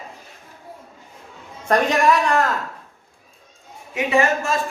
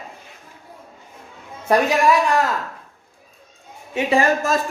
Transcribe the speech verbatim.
सभी जगह है ना। It help us